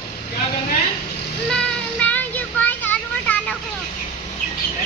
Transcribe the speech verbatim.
क्या करना है? मैं मैं ये बाइक आलू डालो।